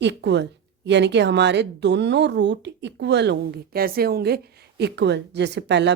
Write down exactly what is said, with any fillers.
Equal, यानी कि हमारे दोनों रूट इक्वल होंगे। कैसे होंगे? इक्वल। जैसे पहला